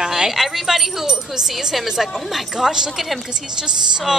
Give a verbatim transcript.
He, everybody who, who sees him is like, oh my gosh, look at him, because he's just so